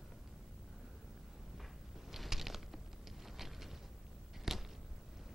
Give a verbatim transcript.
(no speech)